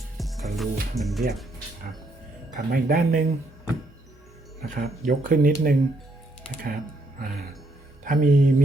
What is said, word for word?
ก็รูมันเรียบครับขับมาอีกด้านหนึ่งนะครับยกขึ้นนิดนึงนะครับถ้ามี